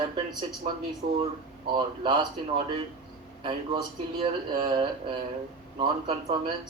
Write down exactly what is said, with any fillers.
happened six months before or last in audit, and it was clear uh, uh, non-conformance,